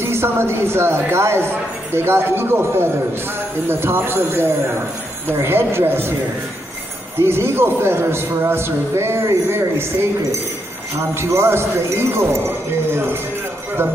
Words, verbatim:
See some of these uh, guys, they got eagle feathers in the tops of their, their headdress here. These eagle feathers for us are very, very sacred. Um, to us, the eagle is